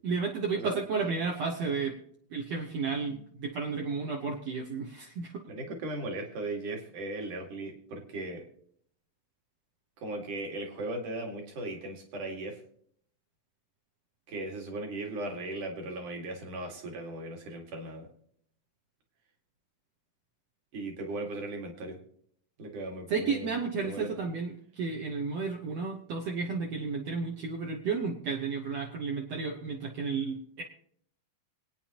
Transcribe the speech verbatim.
Literalmente te podéis pasar como la primera fase de el jefe final disparándole como una porky, así. Lo único que me molesta de Jeff es el early, porque como que el juego te da muchos ítems para Jeff, que se supone que Jeff lo arregla, pero la mayoría son una basura, como que no sirven para nada. Y te cobra pasar el inventario. Le queda muy ¿Sabes qué? Me da mucha risa eso también, que en el Modern uno todos se quejan de que el inventario es muy chico, pero yo nunca he tenido problemas con el inventario, mientras que en el